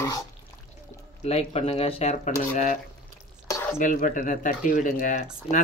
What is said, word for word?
Like பண்ணுங்கள், share பண்ணுங்கள், bell பட்டனை தட்டி விடுங்க.